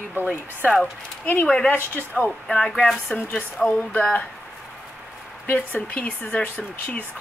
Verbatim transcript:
you believe. So anyway, that's just, oh, and I grabbed some just old uh, bits and pieces. There's some cheese